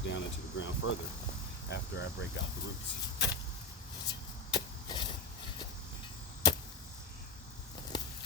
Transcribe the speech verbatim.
down into the ground further after I break out the roots.